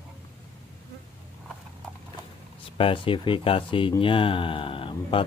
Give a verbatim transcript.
Spesifikasinya empat